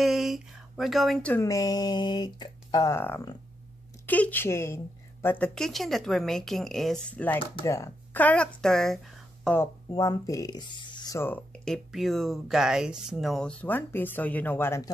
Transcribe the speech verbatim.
Today, we're going to make um, keychain, but the keychain that we're making is like the character of One Piece. So if you guys knows One Piece, so you know what I'm talking